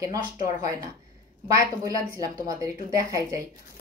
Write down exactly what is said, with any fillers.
নষ্ট আর হয় না। বাই তো বইলা দিছিলাম তোমাদের, একটু দেখাই যাই।